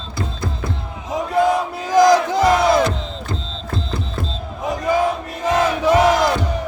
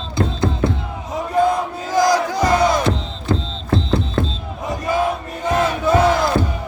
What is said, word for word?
(no speech)